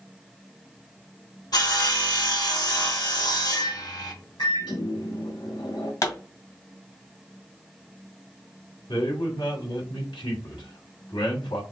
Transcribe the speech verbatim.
They would not let me keep it. Grandfather